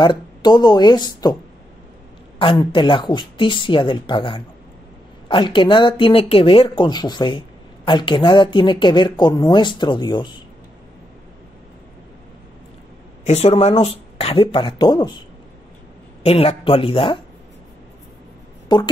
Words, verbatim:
todo esto ante la justicia del pagano, al que nada tiene que ver con su fe, al que nada tiene que ver con nuestro Dios. Eso, hermanos, cabe para todos, en la actualidad.